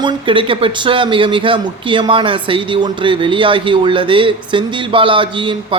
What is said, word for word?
முன் கிடைக்கப்பெற்ற மிக மிக முக்கியமான செய்தி ஒன்று வெளியாகி உள்ளது. செந்தில் பாலாஜியின்